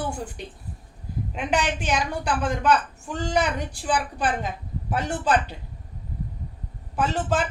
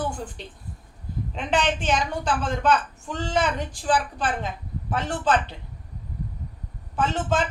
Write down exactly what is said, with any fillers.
Two fifty ரெண்டாயிரத்தி இரநூத்தம்பது ரூபா. ஃபுல்லாக ரிச் ஒர்க் பாருங்கள். பல்லு பார்ட்டு பல்லு பார்ட்